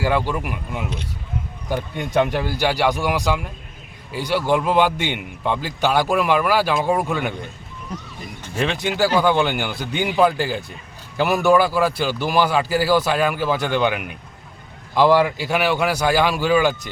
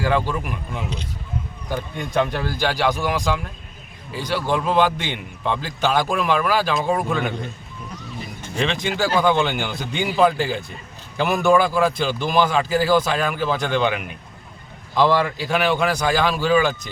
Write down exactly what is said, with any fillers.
ঘেরাও করুক না কুণাল ঘোষ, তার চামচা বেলচা আছে, আসুক আমার সামনে। এইসব গল্প বাদ দিন, পাবলিক তাড়া করে মারবে না, জামা কাপড় খুলে নেবে। ভেবে চিন্তে কথা বলেন যেন, সে দিন পাল্টে গেছে। কেমন দৌড়া করাচ্ছিল, দু মাস আটকে রেখেও শাহজাহানকে বাঁচাতে পারেননি। আবার এখানে ওখানে শাহজাহান ঘুরে বেড়াচ্ছে।